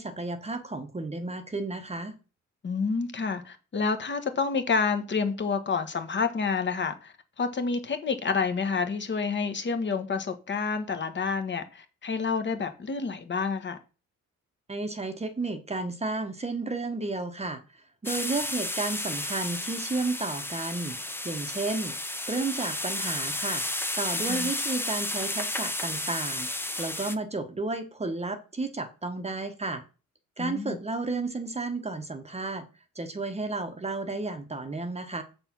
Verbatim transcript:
ศักยภาพของคุณได้มากขึ้นนะคะ อืมค่ะแล้วถ้าจะต้องมีการเตรียมตัวก่อนสัมภาษณ์งานนะคะพอจะมีเทคนิคอะไรไหมคะที่ช่วยให้เชื่อมโยงประสบการณ์แต่ละด้านเนี่ยให้เล่าได้แบบลื่นไหลบ้างอะค่ะให้ใช้เทคนิคการสร้างเส้นเรื่องเดียวค่ะโดยเลือกเหตุการณ์สำคัญที่เชื่อมต่อกันอย่างเช่นเริ่มจากปัญหาค่ะต่อด้วยวิค่ะธีการใช้ทักษะต่างๆแล้วก็มาจบด้วยผลลัพธ์ที่จับต้องได้ค่ะอืการฝึกม เล่าเรื่องสั้นๆก่อนสัมภาษณ์จะช่วยให้เราเล่าได้อย่างต่อเนื่องนะคะ